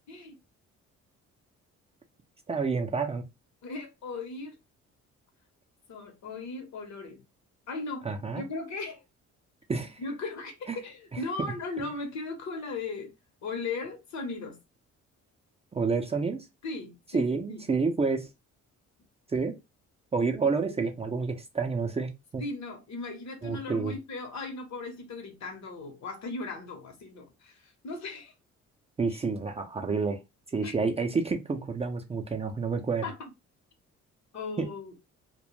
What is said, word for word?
Está bien raro. Eh, oír, son, oír olores. Ay, no, Ajá. yo creo que, yo creo que, no, no, no, me quedo con la de oler sonidos. ¿Oler sonidos? Sí, sí, sí, Sí, sí. sí, pues, sí. Oír olores sería como algo muy extraño, no sé. Sí, no, imagínate un Como olor muy que, feo. Ay, no, pobrecito gritando o, o hasta llorando o así, no. No sé. sí, sí, no, horrible. Sí, sí, ahí, ahí sí que concordamos, como que no, no me cuadra. O